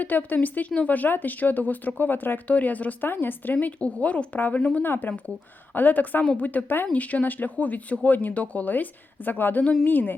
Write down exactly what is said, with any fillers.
Можете оптимістично вважати, що довгострокова траєкторія зростання стримить угору в правильному напрямку, але так само будьте певні, що на шляху від сьогодні до колись закладено міни.